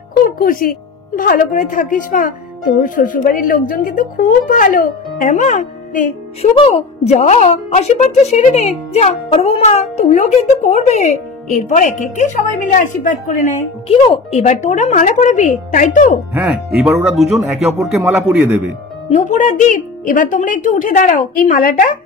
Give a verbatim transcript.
খুব খুশি। ভালো করে থাকিস মা, তোর শ্বশুর বাড়ির লোকজন কিন্তু খুব ভালো। হ্যাঁ মা, শুভ যা আশীর্বাদটা সেরে নে যা। আর বৌমা তুইও কিন্তু করবে। এরপর একে একে সবাই মিলে আশীর্বাদ করে নেয়। কি গো, এবার তো ওরা মালা পরাবে তাই তো? হ্যাঁ, এবার ওরা দুজন একে অপরকে মালা পরিয়ে দেবে। নূপুর আর দীপ, এবার তোমরা একটু উঠে দাঁড়াও, এই মালাটা